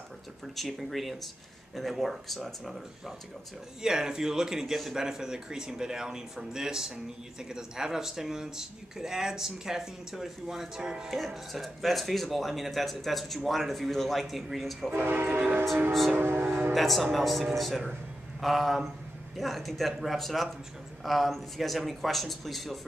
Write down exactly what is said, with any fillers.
They're pretty cheap ingredients, and they work, so that's another route to go to. Yeah, and if you're looking to get the benefit of the creatine beta alanine from this, and you think it doesn't have enough stimulants, you could add some caffeine to it if you wanted to. Yeah, so that's, that's yeah. feasible. I mean, if that's if that's what you wanted, if you really like the ingredients profile, you could do that too. So that's something else to consider. Um, yeah, I think that wraps it up. Um, if you guys have any questions, please feel free.